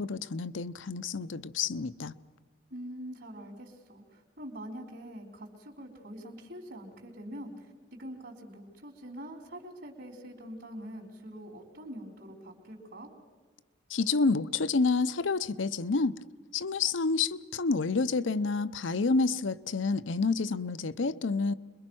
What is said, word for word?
으로 전환된 가능성도 높습니다. 음, 잘 알겠어. 그럼 만약에 가축을 더 이상 키우지 않게 되면 지금까지 목초지나 사료 재배에 쓰이던 땅은 주로 어떤 용도로 바뀔까? 기존 목초지나 사료 재배지는 식물성 식품 원료 재배나 바이오매스 같은 에너지 작물 재배 또는